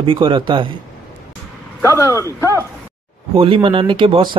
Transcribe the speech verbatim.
सभी को रहता है। कब है होली? कब? होली मनाने के बहुत